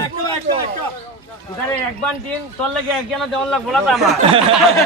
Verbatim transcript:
একবার দিন তোর লাগে একজন দেওয়ার লাগ বলা তো আমার